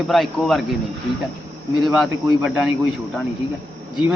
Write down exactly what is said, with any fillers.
ਭਰਾ ਇੱਕੋ ਵਰਗੇ ਨੇ, ਠੀਕ ਹੈ। ਮੇਰੇ ਵਾਸਤੇ ਕੋਈ ਵੱਡਾ ਨਹੀਂ ਕੋਈ ਛੋਟਾ ਨਹੀਂ, ਠੀਕ ਹੈ। ਜਿਵੇਂ